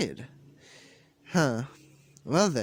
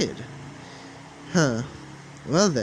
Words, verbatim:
Huh. Well then.